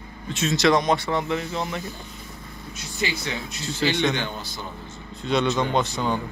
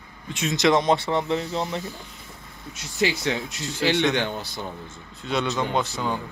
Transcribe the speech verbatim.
üç yüz neçədən başlandı necə ondakı? üç yüz səksən, üç yüz əllidən başlandı özü. üç yüz əllidən başlandı.